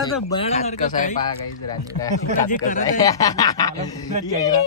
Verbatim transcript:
कसं आहे पहा काही